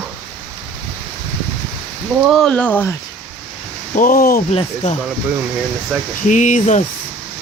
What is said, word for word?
Oh Lord. Oh, bless it's God. It's going to boom here in a second. Jesus.